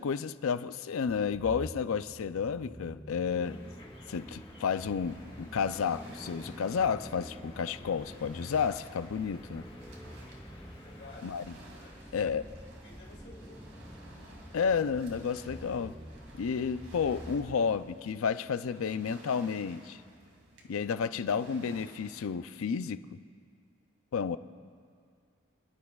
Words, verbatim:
coisas para você, né? Igual esse negócio de cerâmica, é, você faz um, um casaco, você usa o casaco, você faz tipo um cachecol, você pode usar, se ficar bonito, né? Mas, é, é, né, um negócio legal. E, pô, um hobby que vai te fazer bem mentalmente e ainda vai te dar algum benefício físico, pô, é um-